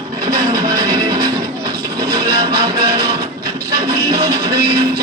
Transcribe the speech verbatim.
(no speech)